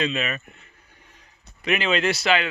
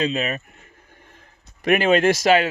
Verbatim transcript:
in there. But anyway, this side of